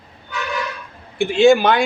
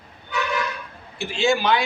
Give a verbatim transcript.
কিন্তু a mind